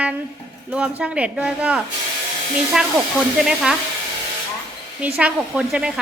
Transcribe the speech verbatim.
รวมช่างเด็ดด้วยก็มีช่างหกคนใช่ไหมคะมีช่างหกคนใช่ไหมคะ